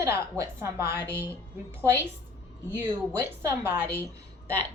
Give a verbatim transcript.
it up with somebody, replace you with somebody that